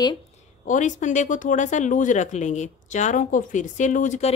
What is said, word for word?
और इस फंदे को थोड़ा सा लूज रख लेंगे। चारों को फिर से लूज करें।